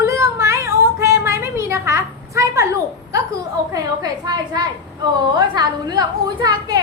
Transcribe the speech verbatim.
เรื่องไหมโอเคไหมไม่มีนะคะใช่ป่ะลูกก็คือโอเคโอเคใช่ใช่โอ้ชารู้เรื่องอู้ชาเก่ง